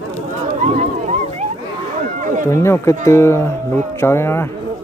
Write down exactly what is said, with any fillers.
Tôi nhớ cái từ nút trời nó